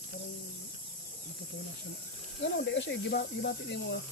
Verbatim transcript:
Parang natutunan siya. Ano, hindi kasi gibati ni mo.